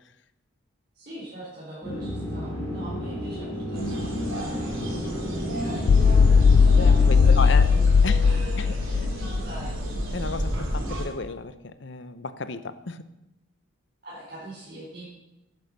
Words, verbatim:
Sì, certo, da quello ci sta. No, a me invece appunto la scuola certo, questo no, eh. certo. È una cosa importante pure quella perché, ehm, va capita. Eh, capissi e di